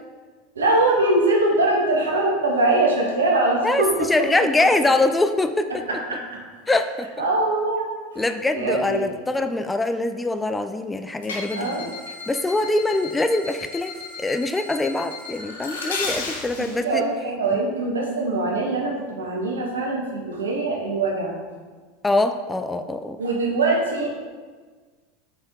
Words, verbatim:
لا هو بينزلوا بدرجة الحرارة الطبيعية شغالة على بس طول. شغال جاهز على طول. اه والله. لا بجد انا يعني بستغرب من اراء الناس دي والله العظيم، يعني حاجه غريبه جدا. اه بس هو دايما لازم يبقى في اختلاف، مش هنبقى زي بعض يعني، فاهم؟ لازم يبقى في اختلافات بس. بصي اقول لك حاجة، هو يمكن بس المعاناة اللي انا كنت بعانيها فعلا في البداية الوجع. اه اه اه اه آه. ودلوقتي